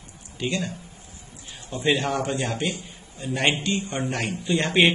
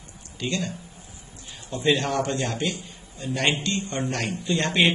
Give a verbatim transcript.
ठीक है ना। और फिर यहाँ पर यहाँ पे नाइन्टी और नाइन, तो यहाँ पे